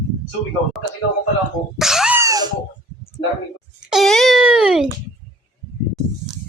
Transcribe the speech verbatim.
Sumigaw. Kasi gaw ko pala po. Ano po? Narinig ko.